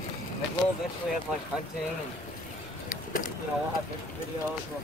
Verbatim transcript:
Like we'll eventually have like hunting and you know we'll have different videos. We'll